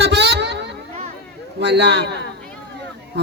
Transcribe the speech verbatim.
Wala.